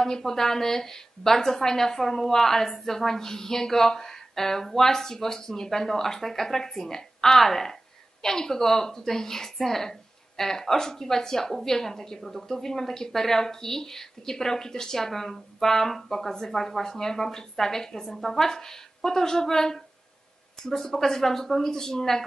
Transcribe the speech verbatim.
podany, bardzo fajna formuła, ale zdecydowanie jego właściwości nie będą aż tak atrakcyjne. Ale ja nikogo tutaj nie chcę oszukiwać, ja uwielbiam takie produkty, uwielbiam takie perełki. Takie perełki też chciałabym Wam pokazywać, właśnie Wam przedstawiać, prezentować, po to, żeby po prostu pokazać Wam zupełnie coś innego,